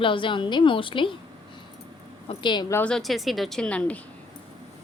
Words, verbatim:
బ్లౌజే ఉంది mostly. Okay, blouse వచ్చేసి ఇది వచ్చిందండి.